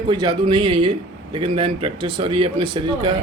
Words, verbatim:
कोई जादू नहीं है ये, लेकिन दैन प्रैक्टिस और ये अपने शरीर का